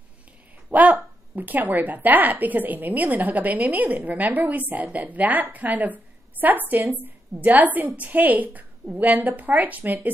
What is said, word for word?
Well, we can't worry about that because remember we said that that kind of substance doesn't take when the parchment is